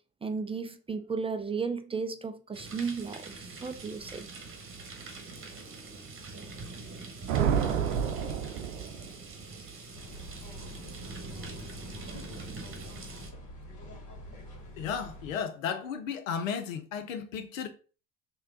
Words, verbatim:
and give people a real taste of Kashmir life. What do you say? Yeah, yes, that would be amazing. I can picture